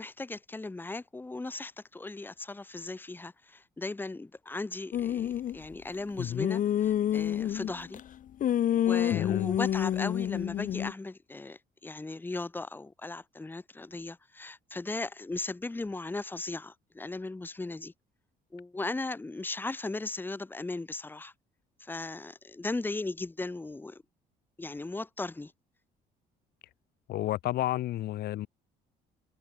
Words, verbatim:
محتاجة أتكلم معاك ونصيحتك تقول لي أتصرّف إزاي فيها. دايمًا ب عندي آآ يعني آلام مزمنة آآ في ضهري، و وباتعب أوي لمّا باجي أعمل آآ يعني رياضة أو ألعب تمرينات رياضية، فده مسبب لي معاناة فظيعة، الآلام المزمنة دي، وأنا مش عارفة أمارس الرياضة بأمان بصراحة، فده مضايقني جدًا ويعني موتّرني. هو طبعًا